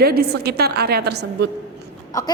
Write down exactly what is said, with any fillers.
di sekitar area tersebut.